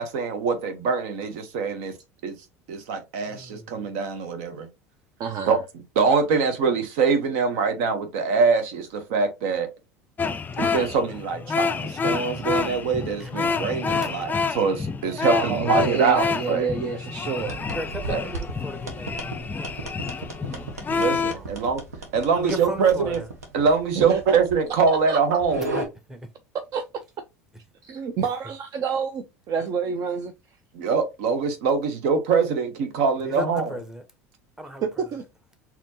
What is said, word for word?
saying what they're burning. They just saying it's it's it's like ash just coming down or whatever. Uh-huh. So the only thing that's really saving them right now with the ash is the fact that there's so many like tropical storms going that way that it's been raining a lot. So it's it's helping them lock it out. Yeah, yeah, yeah, for sure. Listen, as long as long as your president as long as your president call that a home. Mar-a-Lago. That's what he runs. Yup. Long as long as your president keep calling it a home. I don't have a president.